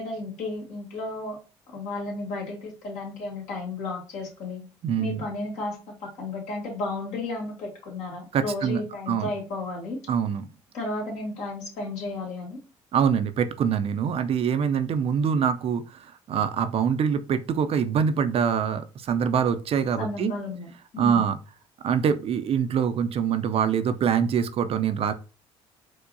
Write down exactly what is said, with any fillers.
లేదా ఇంటి ఇంట్లో వాళ్ళని బయటకి తీసుకెళ్ళడానికి ఏమైనా టైం బ్లాక్ చేసుకొని, మీ హ్మ్. పనిని కాస్త పక్కన పెట్టి అంటే బౌండరీలేమన్నా పెట్టుకున్నారా? రోజు ఈ ఖచ్చితంగా. టైంతో అవును. అయిపోవాలి. అవును. తర్వాత నేను టైమ్ స్పెండ్ చేయాలి అని. అవునండి. పెట్టుకున్నాను నేను. అది ఏమైందంటే ముందు నాకు ఆహ్, ఆ బౌండరీలు పెట్టుకోక ఇబ్బంది పడ్డ సందర్భాలొచ్చాయి కాబట్టి సందర్భాలున్నాయి. ఆ! హ్మ్. అంటే ఇ ఇంట్లో కొంచెం అంటే వాళ్ళేదో ప్లాన్ చేసుకోవటం నేను రా